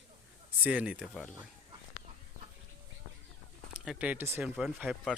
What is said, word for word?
চেয়ে নিতে পারবে। একটা এইটি সেভেন পয়েন্ট ফাইভ